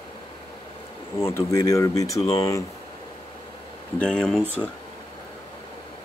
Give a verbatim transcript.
I want the video to be too long. Daniel Musa.